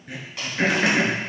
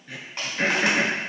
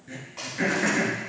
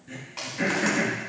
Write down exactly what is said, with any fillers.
(no speech)